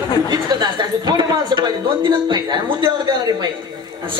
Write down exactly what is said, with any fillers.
गीत कथा असते असे थोडे माणसं पाहिजे, दोन तीनच पाहिजे आणि मुद्द्यावर देणारे पाहिजे.